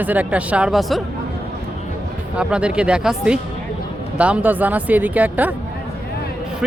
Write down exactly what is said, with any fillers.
একটা ষাঁড় বাছুর আপনাদেরকে দেখাচ্ছি, দাম দর জানাচ্ছি। এদিকে একটা